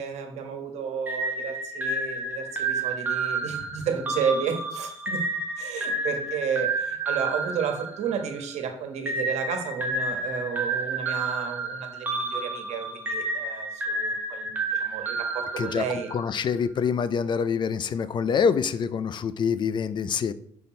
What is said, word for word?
Ehm, abbiamo avuto diversi diversi episodi di di di tragedie perché allora, ho avuto la fortuna di riuscire a condividere la casa con, ehm, u una mia una delle mie migliori amiche, quindi, ehm, su quel diciamo, il rapporto Che con già co lei conoscevi prima di andare a vivere insieme con lei o vi siete conosciuti vivendo insie